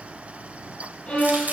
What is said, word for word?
(no speech)